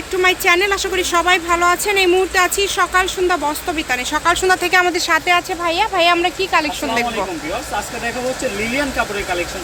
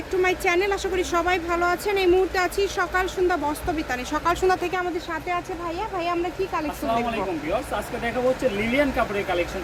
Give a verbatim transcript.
To my channel, আশা করি সবাই ভালো আছেন। এই মুহূর্তে আছি সকাল সন্ধ্যা বস্ত্র বিতানে। সকাল সন্ধ্যা থেকে আমাদের সাথে আছে ভাইয়া। ভাইয়া আমরা কি কালেকশন দেখবো? আজকে দেখাবো হচ্ছে লিলিয়ান কাপড়ের কালেকশন।